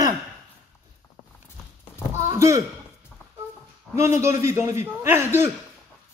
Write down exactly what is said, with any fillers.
Un. Deux. Non, non, dans le vide, dans le vide. Un, deux.